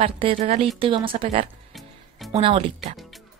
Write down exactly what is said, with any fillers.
parte del regalito y vamos a pegar una bolita.